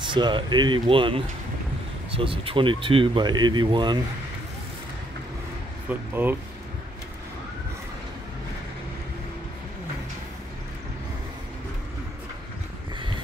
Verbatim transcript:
It's uh, eighty-one, so it's a twenty-two by eighty-one foot boat.